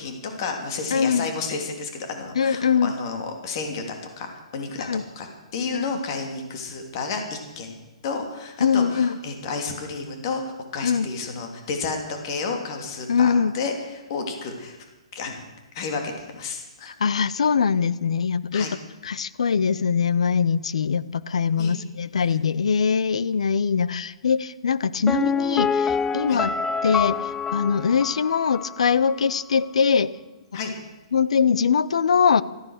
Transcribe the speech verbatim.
菌とか、まあ、先生野菜も先生ですけど、あの、うんうん、あの鮮魚だとかお肉だとかっていうのを買いに行くスーパーがいっけんと、あと、うんうん、えー、とアイスクリームとお菓子っていうそのデザート系を買うスーパーで大きく買い分けています。ああ、そうなんですね。やっぱ、やっぱはい。賢いですね。毎日、やっぱ買い物されたりで。ええ、いいな、いいな。え、なんかちなみに、はい。今って、あの、私も使い分けしてて、はい。本当に地元の